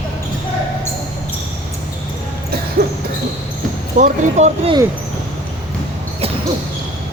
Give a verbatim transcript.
four three four three.